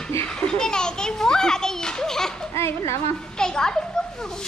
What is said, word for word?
Cái này cây búa hay cây gì chú nha? Ê, bánh lợn không? Cây gõ trứng cút luôn.